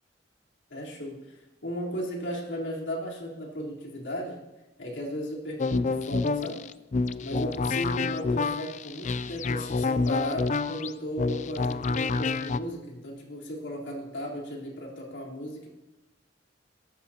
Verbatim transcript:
É show. Uma coisa que eu acho que vai me ajudar bastante na produtividade é que às vezes eu perco muito o foco, sabe? Mas eu consigo manter o foco por muito tempo assim, sem parar, quando eu tô, por exemplo, ouvindo música. Então, tipo, se eu colocar no tablet ali para tocar uma música,